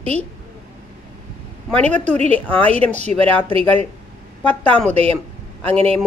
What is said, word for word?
T മണിവത്തൂരിലെ ആയിരം ശിവരാത്രികൾ, പത്താം ഉദയം, അങ്ങനെ